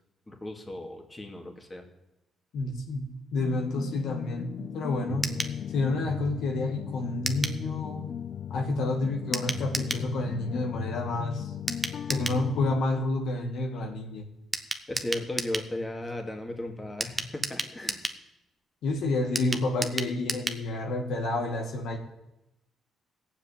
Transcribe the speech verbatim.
ruso, chino, lo que sea. Sí, de pronto sí también. Pero bueno, si no, una de las cosas que haría que con un niño. Ah, que está lo típico que uno es caprichoso con el niño de manera más. O sea, que uno juega más rudo con el niño que con la niña. Es cierto, yo estaría dándome trompadas. Yo sería el típico papá que viene y me agarra el pelado y le hace una